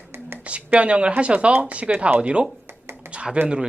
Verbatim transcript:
식변형을 하셔서 식을 다 어디로? 좌변으로